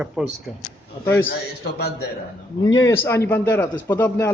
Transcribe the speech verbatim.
w Polskę. A to jest, jest to Bandera. No. Nie jest ani Bandera, to jest podobne, ale